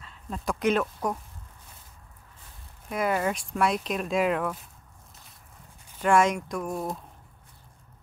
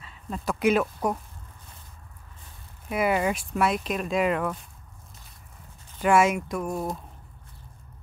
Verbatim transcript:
Natukilo ko. Here's Michael there, oh, trying to